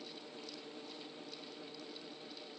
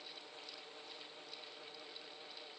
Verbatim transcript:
(no speech)